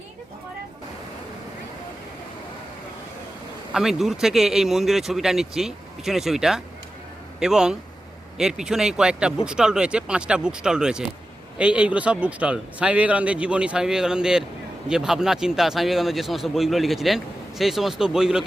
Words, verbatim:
আমি দূর থেকে এই মন্দিরের ছবিটা নিচ্ছি, পিছনের ছবিটা, এবং এর পিছনেই কয়েকটা বুক স্টল রয়েছে, পাঁচটা বুক স্টল রয়েছে। এই এইগুলো সব বুক স্টল। স্বামী বিবেকানন্দের জীবনী, স্বামী বিবেকানন্দের যে ভাবনা চিন্তা, স্বামী বিবেকানন্দ যে সমস্ত বইগুলো লিখেছিলেন সেই সমস্ত বইগুলো